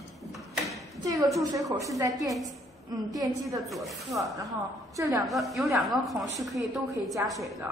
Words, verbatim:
这个注水口是在电嗯电机的左侧，然后这两个有两个孔是可以都可以加水的。